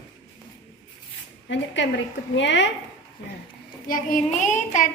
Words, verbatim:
Lanjut ke berikutnya. Nah, yang ini tadi